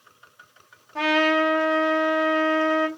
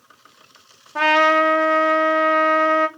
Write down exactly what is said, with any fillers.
(no speech)